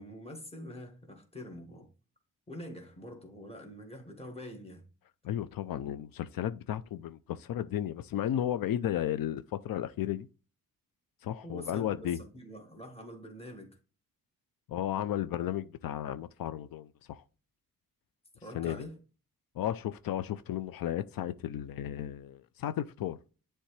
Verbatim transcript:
ممثل ما احترمه اه. ونجح برضه هو، لا النجاح بتاعه باين يعني. ايوه طبعا، المسلسلات بتاعته مكسره الدنيا، بس مع انه هو بعيد الفتره الاخيره دي. صح، هو هو بقاله ساب قد القصة ايه؟ دي، راح راح عمل برنامج. اه، عمل البرنامج بتاع مدفع رمضان ده، صح. اتفرجت السنه دي. عليه. اه شفت اه شفت منه حلقات ساعه ال- آه، ساعه الفطار.